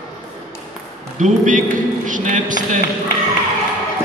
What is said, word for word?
Dubik Schnepste.